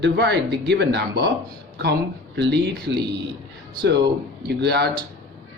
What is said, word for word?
divide the given number completely. So you got